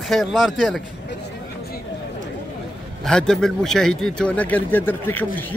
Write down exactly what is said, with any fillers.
خير الله يرضي عليك. هذا من المشاهدين تاعنا قال لي درت لكم